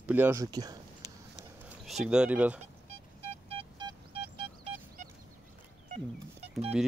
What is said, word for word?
пляжики. Всегда, ребят, берите